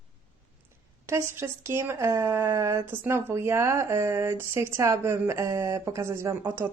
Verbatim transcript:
Cześć wszystkim, to znowu ja. Dzisiaj chciałabym pokazać Wam oto